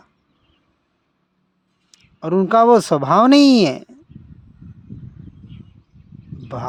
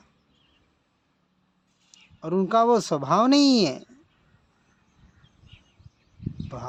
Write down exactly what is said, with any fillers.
और उनका वो स्वभाव नहीं है।